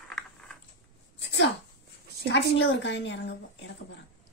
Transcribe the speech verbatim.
ஸ்டார்டிங்ல ஒரு காயின் இறங்க இறக்க போறான்.